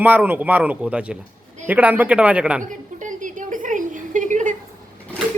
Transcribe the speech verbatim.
मारू नको मारू नको दाजीला. इकडे आण बकेट माझ्याकडे आण.